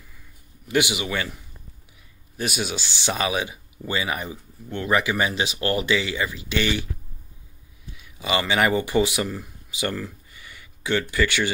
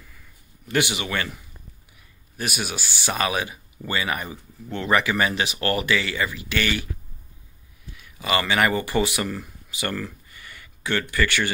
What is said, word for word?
this is a win. This is a solid win. I will recommend this all day, every day. Um, and I will post some some good pictures